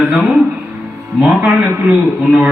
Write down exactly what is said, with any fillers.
మోకాళ్ళ నొప్పులు ఉన్నవాడు